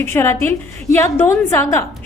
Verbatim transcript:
शहरातील या दोन जागा